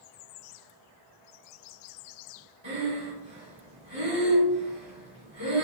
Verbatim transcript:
(no speech)